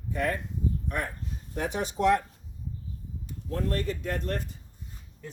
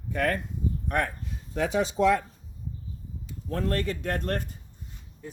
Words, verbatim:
Okay? All right. So that's our squat. One-legged deadlift.